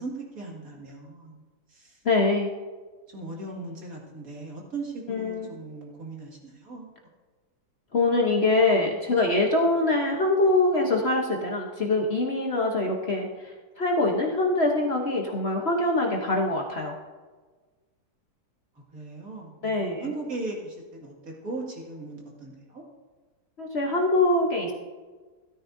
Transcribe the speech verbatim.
선택해야 한다면 네. 좀 어려운 문제 같은데 어떤 식으로 음. 좀 고민하시나요? 저는 이게 제가 예전에 한국에서 살았을 때랑 지금 이민 와서 이렇게 살고 있는 현재 생각이 정말 확연하게 다른 것 같아요. 아 그래요? 어 네. 한국에 계실 때는 어땠고 지금은 어떤데요? 사실 한국에 있